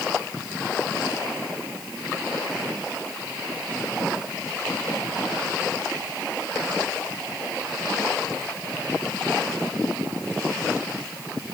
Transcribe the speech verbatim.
(no speech)